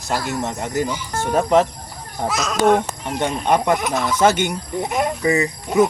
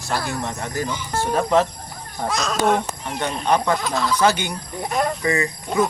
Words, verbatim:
saging mga ka-agri, no? So dapat uh, tatlo hanggang apat na saging per group